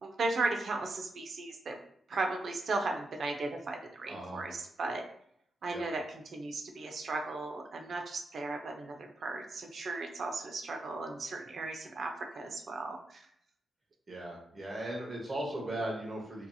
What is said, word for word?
There's already countless of species that probably still haven't been identified in the Uh-huh. rainforest, but I know Yep. that continues to be a struggle, and not just there, but in other parts. I'm sure it's also a struggle in certain areas of Africa as well. Yeah. Yeah, and it's also bad, you know, for the